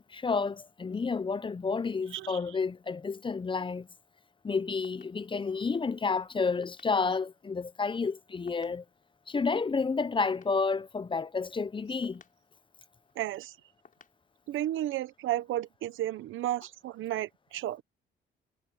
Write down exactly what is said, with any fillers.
Shots near water bodies or with a distant lights. Maybe we can even capture stars in the sky is clear. Should I bring the tripod for better stability? Yes, bringing a tripod is a must for night shot.